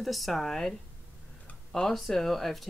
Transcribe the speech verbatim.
the side. Also, I've